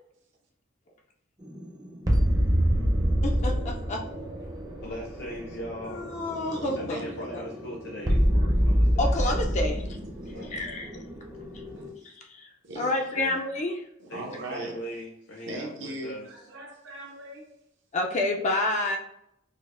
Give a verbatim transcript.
Blessings, y'all. Oh. I think they probably out of school today for Columbus Day. Oh, Columbus Day. Yeah. All right, family. Thank you, family, for hanging out with us. Bless family. Okay, bye.